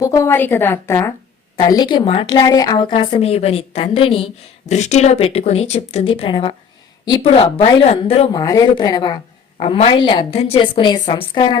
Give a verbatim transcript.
ఒప్పుకోవాలి కదా అత్త, తల్లికి మాట్లాడే అవకాశమే ఇవ్వని తండ్రిని దృష్టిలో పెట్టుకుని చెప్తుంది ప్రణవ. ఇప్పుడు అబ్బాయిలు అందరూ మారారు ప్రణవ, అమ్మాయిల్ని అర్థం చేసుకునే సంస్కారాన్ని